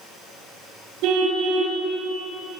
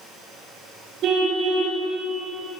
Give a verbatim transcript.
(no speech)